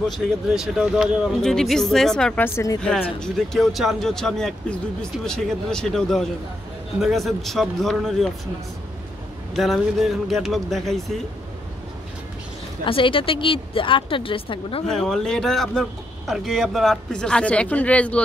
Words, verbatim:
সেই ক্ষেত্রে সেটাও দেওয়া যাবে আমাদের যদি বিজনেস পারপাসে নিতে চান। হ্যাঁ যদি কেউ চান যে হচ্ছে আমি এক পিস দুই পিস নিব সেই ক্ষেত্রে সেটাও দেওয়া যাবে। আমাদের কাছে সব ধরনেরই অপশন আছে। দেন আমি কিন্তু এখন ক্যাটালগ দেখাইছি। আচ্ছা এটাতে কি আটটা ড্রেস থাকবে না? হ্যাঁ অনলি এটা আপনার আর কি আপনার আট পিসের সেট। আচ্ছা এখন ড্রেসগুলো